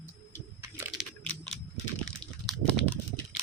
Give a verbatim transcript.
(no speech)